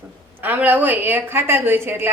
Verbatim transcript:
આમળા હોય એ ખાટા જ હોય છે એટલે